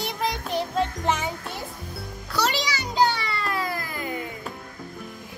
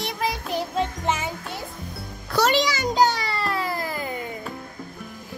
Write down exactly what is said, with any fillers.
favorite favorite plant is coriander.